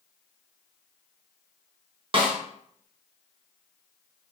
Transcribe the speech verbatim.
(no speech)